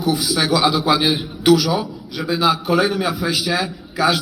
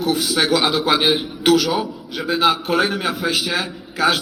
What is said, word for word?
z tego, a dokładnie dużo, żeby na kolejnym Japfeście każdy